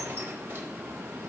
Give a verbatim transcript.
(no speech)